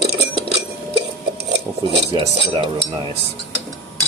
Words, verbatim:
Hopefully these guys split out real nice.